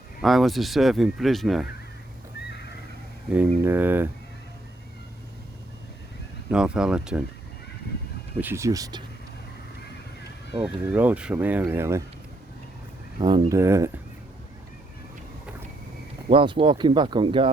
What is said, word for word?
I was a serving prisoner in uh, Northallerton, which is just over the road from here really, and uh, whilst walking back on guard